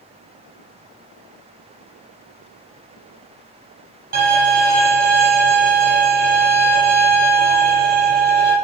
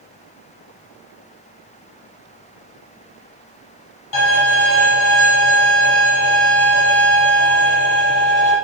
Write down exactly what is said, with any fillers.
(no speech)